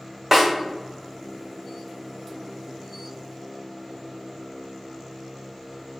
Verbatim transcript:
(no speech)